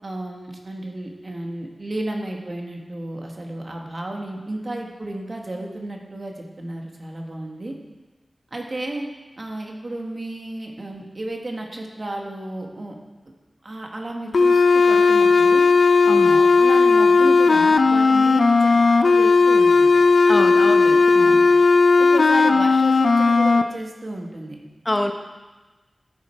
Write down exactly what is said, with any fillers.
ఆహ్, అంటే ఆహ్, లీలమైపోయినట్టు అసలు ఆ భావన ఇంకా ఇప్పుడు ఇంకా జరుగుతున్నట్టుగా చెప్తున్నారు. చాలా బావుంది. అయితే ఆహ్, ఇప్పుడు మీ ఆహ్, ఏవైతే నక్షత్రాలు ఉ ఆహ్, అలా మీరు చూస్తూ పడుకున్నప్పుడు అవును. ఆహ్, అలానే మబ్బులు కూడా వాటి మీద నుంచి అలా వెళ్తూ ఉంటాయి. అవును. అవునండి. ఆ! ఒక్కోసారి వర్ష సూచన కూడా వచ్చేస్తూ ఉంటుంది. అవును.